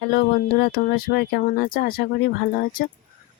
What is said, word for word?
Hello বন্ধুরা, তোমরা সবাই কেমন আছো? আশা করি ভালো আছো।